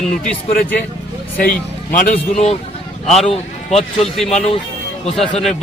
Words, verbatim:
notice করেছে সেই মানুষগুলো আরও পথ চলতি মানুষ প্রশাসনের